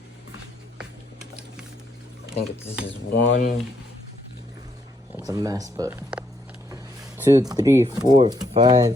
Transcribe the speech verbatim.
I think this is one. It's a mess, but two, three, four, five.